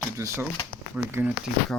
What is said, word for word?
to do so. We're gonna take out